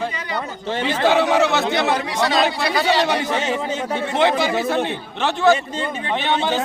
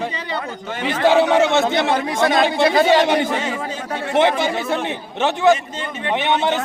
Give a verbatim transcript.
વિસ્તારોમાં વસ્તીમાં પરમિશન આપી છે કોઈ પરમિશન નહીં રજૂઆત અહીંયા અમારે